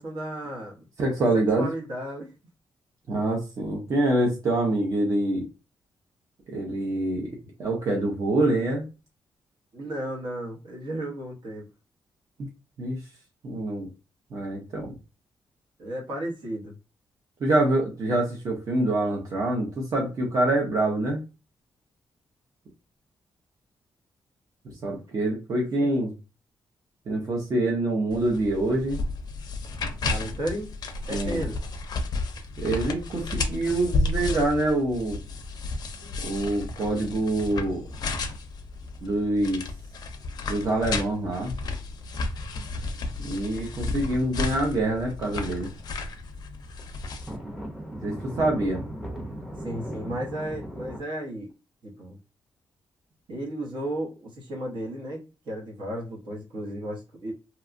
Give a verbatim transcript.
da Sexualidade? sexualidade. Ah, sim. Quem era esse teu amigo? Ele, ele é o que? É do vôlei, é? Não, não, ele já jogou um tempo. Vixe, não. É, então. É parecido. Tu já viu, tu já assistiu o filme do Alan Traut? Tu sabe que o cara é bravo, né? Tu sabe que ele foi quem. Se não fosse ele no mundo de hoje, Alan Turing? É é, ele. ele conseguiu desvendar, né, o, o código dos, dos alemãos lá. E conseguimos ganhar a guerra, né, por causa dele. Não sei se tu sabia. Sim, sim, mas é, mas é aí, tipo, ele usou o sistema dele, né, que era de vários botões, inclusive, eu acho que